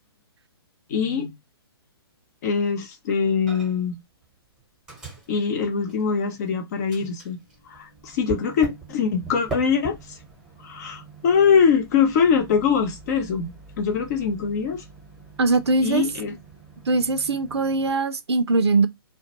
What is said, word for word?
Y este y el último día sería para irse. Sí, yo creo que cinco días. Ay, qué feo, tengo bostezo. Yo creo que cinco días. O sea, tú Y dices, eh, tú dices cinco días incluyendo